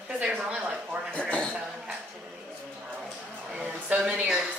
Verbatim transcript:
Because there's only like four hundred or so in captivity. And so many are